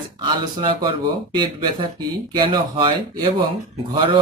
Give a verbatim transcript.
আলোচনা করব পেট ব্যথা কি, কেন হয় এবং ঘরোয়া